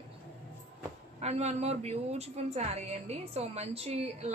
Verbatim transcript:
And one more beautiful sari అండి. So మంచి